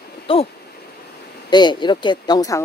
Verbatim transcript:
또 네, 이렇게 영상을